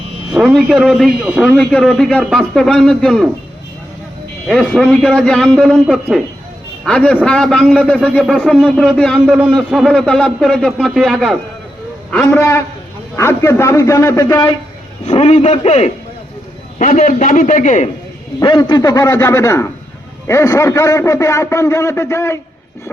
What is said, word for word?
শ্রমিকের অধিকার শ্রমিকের অধিকার বাস্তবায়নের জন্য এই শ্রমিকেরা যে আন্দোলন করছে, আজ সারা বাংলাদেশে যে বৈষম্য বিরোধী আন্দোলনের সফলতা লাভ করেছে পাঁচই আগস্ট, আমরা আজকে দাবি জানাতে চাই, শ্রমিকদেরকে তাদের দাবি থেকে বঞ্চিত করা যাবে না। এই সরকারের প্রতি আহ্বান জানাতে চাই,